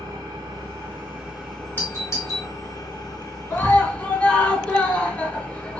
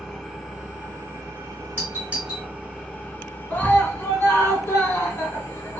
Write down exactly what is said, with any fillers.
(no speech)